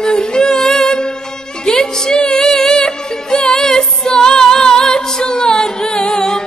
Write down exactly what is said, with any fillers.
Ömrüm geçip de saçlarım